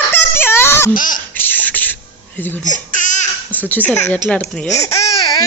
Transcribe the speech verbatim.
ఇదిగోండి అసలు చూసారా ఎట్లా ఆడుతున్నాయో.